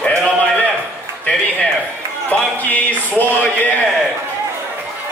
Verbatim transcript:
And on my left, can we have Funky Swoye?